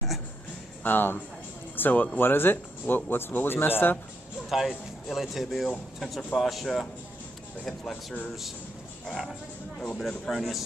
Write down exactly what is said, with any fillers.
um, so what is it? What what's what was He's, messed uh, up? Tight iliotibial, tensor fascia, the hip flexors, uh, a little bit of the peroneus.